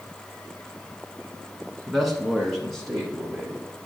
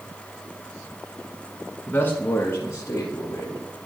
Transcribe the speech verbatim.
The best lawyers in the state will win.